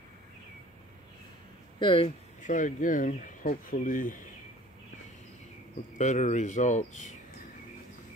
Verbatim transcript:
Okay, try again, hopefully with better results.